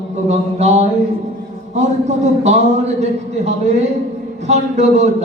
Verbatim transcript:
গঙ্গায় আর কত পার দেখতে হবে খণ্ডব